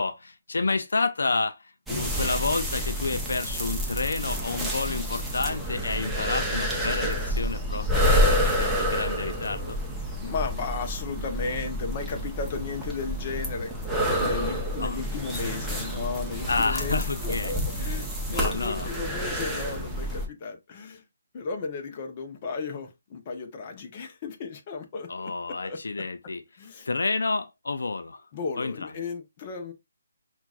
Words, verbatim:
C'è mai stata quella volta che tu hai perso un treno o un volo importante e hai imparato a Ma va, assolutamente, mai capitato niente del genere nell'ultimo mese, no, nell'ultimo ah, mese, okay. nell'ultimo no. mese no, non è capitato. Però me ne ricordo un paio, un paio tragiche, diciamo. Oh, accidenti. Treno o volo? Volo, o entrambi? Entra-